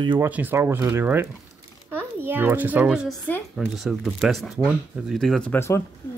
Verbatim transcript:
You were watching Star Wars earlier, right? Huh? Yeah. You were watching Star Wars? Revenge of the Sith. Revenge of the Sith, the best one? You think that's the best one?